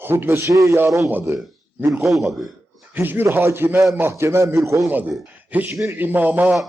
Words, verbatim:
hutbesi yar olmadı, mülk olmadı. Hiçbir hakime, mahkeme mülk olmadı. Hiçbir imama